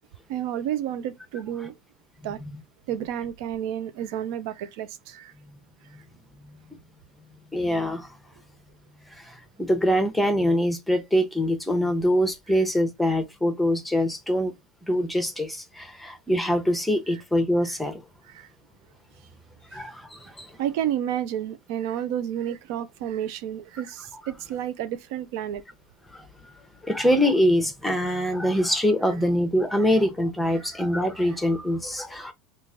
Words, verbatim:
I have always wanted to do that. The Grand Canyon is on my bucket list. Yeah, the Grand Canyon is breathtaking. It's one of those places that photos just don't do justice. You have to see it for yourself. I can imagine, and all those unique rock formation is it's like a different planet. It really is, and the history of the Native American tribes in that region is